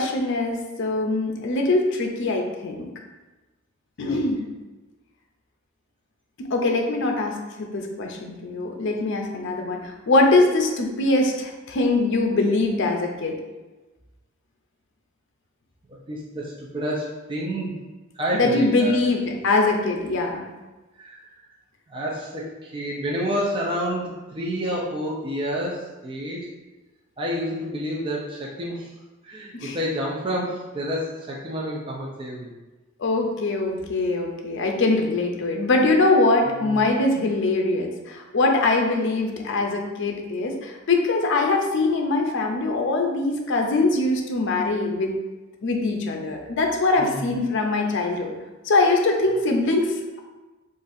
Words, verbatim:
question is um, a little tricky, I think. Okay, let me not ask you this question to you. Let me ask another one. What is the stupidest thing you believed as a kid? What is the stupidest thing I That you believed as a kid? believed as a kid, yeah. As a kid, when I was around three or four years age, I used to believe that Shaktiman, if I jump from terrace, Shaktiman will come and save me. Okay, okay, okay. I can relate to it. But you know what? Mine is hilarious. What I believed as a kid is because I have seen in my family all these cousins used to marry with with each other. That's what I've seen from my childhood. So I used to think siblings